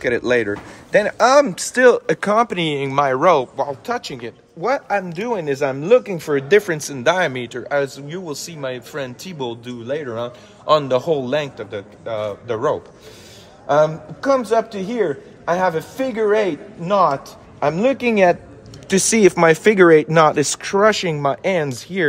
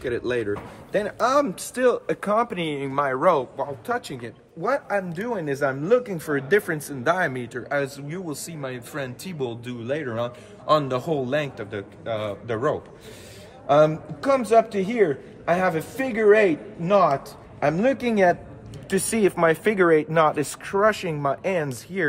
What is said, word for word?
at it later. Then I'm still accompanying my rope while touching it. What I'm doing is I'm looking for a difference in diameter, as you will see my friend Thibault do later on, on the whole length of the, uh, the rope. Um, it comes up to here, I have a figure eight knot. I'm looking at to see if my figure eight knot is crushing my ends here.